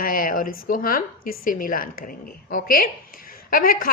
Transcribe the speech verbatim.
है और इसको हम इससे मिलान करेंगे। ओके, अब है